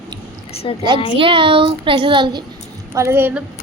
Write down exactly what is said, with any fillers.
So guys, let's go. Pressure डाल के वाले दे दो.